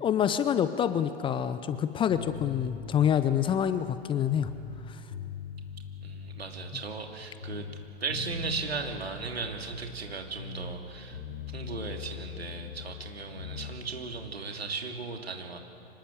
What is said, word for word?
얼마 시간이 없다 보니까 좀 급하게 조금 정해야 되는 상황인 것 같기는 해요. 음, 맞아요. 저 그 뺄 수 있는 시간이 많으면 선택지가 좀 더 풍부해지는데 저 같은 경우에는 삼 주 정도 회사 쉬고 다녀왔